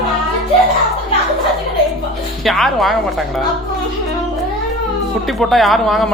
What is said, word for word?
யாரும் வாங்க மாட்டாங்கடா, குட்டி போட்டா யாரும் வாங்க மாட்டாங்க.